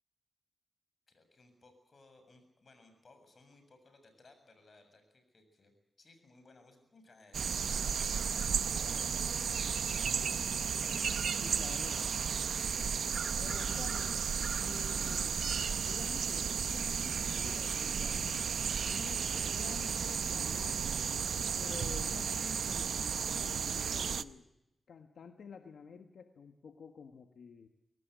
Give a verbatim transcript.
Creo que un poco, un, bueno, un poco, son muy pocos los de trap, pero la verdad que, que, que sí, muy buena música en general. Sí, claro. Me gusta más, eh, digamos, el estilo música del rap. A mí me gusta el rap en español, pero no sé, como que siento que cantante en Latinoamérica está un poco como que